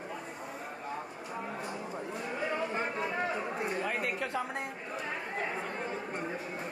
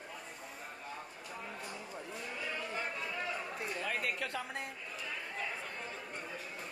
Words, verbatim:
भाई देखियो सामने।